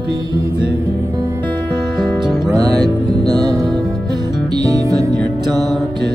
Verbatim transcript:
be there to brighten up even your darkest